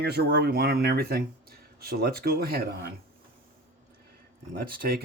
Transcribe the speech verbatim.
Fingers are where we want them and everything. So let's go ahead on and let's take